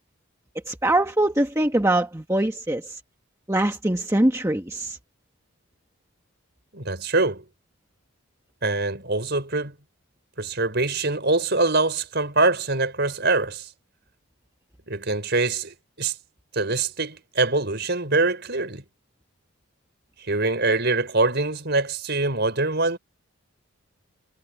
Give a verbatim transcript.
It's powerful to think about voices lasting centuries. That's true. And also pre- preservation also allows comparison across eras. You can trace stylistic evolution very clearly. Hearing early recordings next to modern ones